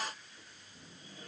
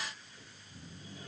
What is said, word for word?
(no speech)